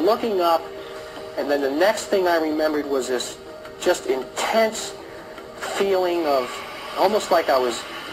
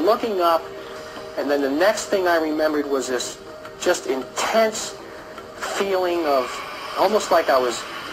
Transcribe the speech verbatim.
Looking up, and then the next thing I remembered was this just intense feeling of almost like I was